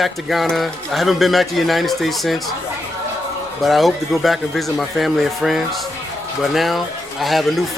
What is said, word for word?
Back to Ghana. I haven't been back to the United States since, but I hope to go back and visit my family and friends. But now I have a new